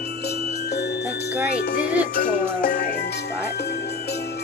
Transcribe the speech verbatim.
That's great. This is a cool lighting spot.